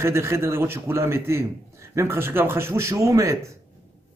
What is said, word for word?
חדר חדר לראות שכולם מתים. והם גם חשבו שהוא מת.